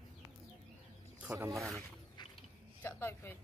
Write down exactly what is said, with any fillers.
Kok gambaran? Cak tahu